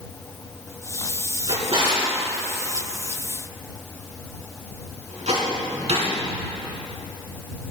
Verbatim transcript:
(no speech)